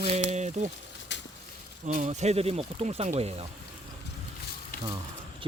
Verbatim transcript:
에도 어, 새들이 먹고 똥을 싼 거예요. 어,